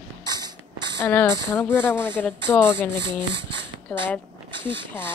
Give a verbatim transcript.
I know, it's kind of weird I want to get a dog in the game, because I have two cats.